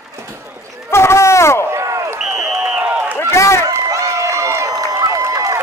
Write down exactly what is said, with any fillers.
Football! We got it!